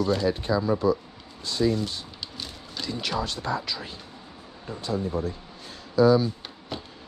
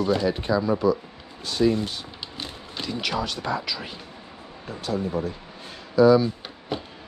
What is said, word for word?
overhead camera, but seems didn't charge the battery. Don't tell anybody. Um,